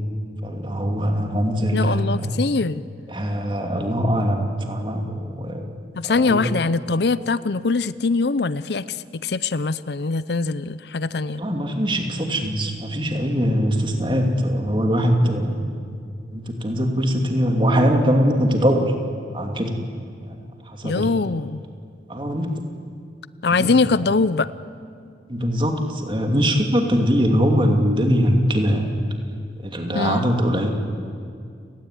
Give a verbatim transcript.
فاللي هو انا هنام لا زيك. الله كتير. آه الله اعلم، فاهمه و- طب ثانية واحدة، يعني الطبيعي بتاعكم إن كل ستين يوم ولا في اكسبشن مثلا إن أنت تنزل حاجة تانية؟ لا، ما فيش اكسبشنز، ما فيش اي استثناءات. هو الواحد انت بتنزل كل ست ايام، واحيانا كمان ممكن تطول عن كده، يعني على حسب ال يوه. اه لو عايزين يقدروك بقى. بالظبط. آه، مش فكرة تقدير، هو الدنيا كده، العدد مم. قليل.